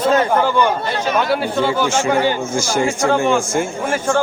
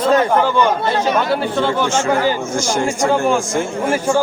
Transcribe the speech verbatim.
সেই চলে গেছে।